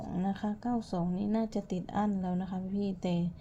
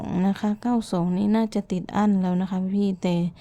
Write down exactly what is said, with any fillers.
นะคะเก้าสองนี้น่าจะติดอั้นแล้วนะคะพี่แต่